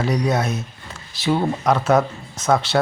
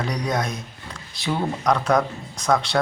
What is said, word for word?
झालेली आहे. शिव अर्थात साक्षात